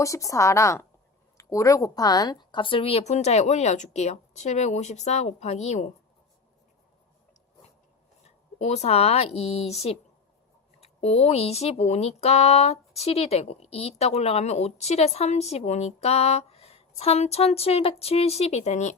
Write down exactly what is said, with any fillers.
오십사랑 오를 곱한 값을 위에 분자에 올려줄게요. 칠백오십사 곱하기 오. 오, 사, 이십. 오, 이십오니까 칠이 되고 이 딱 올라가면 오, 칠에 삼십오니까 삼천칠백칠십이 되니